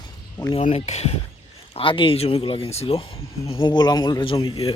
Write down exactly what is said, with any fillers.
উনি অনেক আগে এই জমিগুলো কিনছিল, মুঘল আমলের জমি